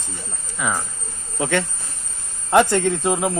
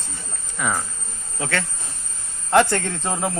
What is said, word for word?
Okay. ആ ചകിരിച്ചോറിന്റെ